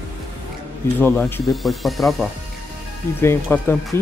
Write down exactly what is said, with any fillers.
isolante depois para travar. E venho com a tampinha.